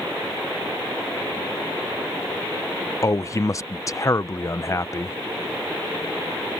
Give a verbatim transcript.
Oh, he must be terribly unhappy.